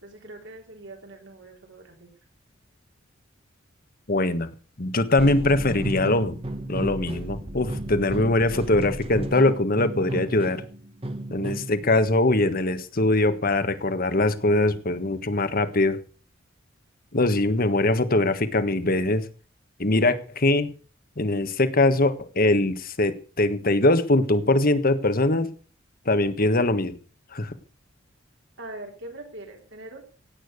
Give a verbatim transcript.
Pues sí creo que debería tener nube de fotografía. Bueno, yo también preferiría lo, lo, lo mismo. Uf, tener memoria fotográfica en todo lo que uno le podría ayudar. En este caso, uy, en el estudio para recordar las cosas, pues mucho más rápido. No, sí, memoria fotográfica mil veces. Y mira que en este caso el setenta y dos punto uno por ciento de personas también piensa lo mismo. A ver, ¿qué prefieres? ¿Tener un